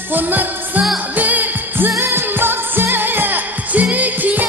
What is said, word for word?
qo'nar sabit